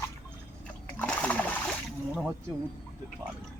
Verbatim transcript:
মনে হচ্ছে উঠতে পারে।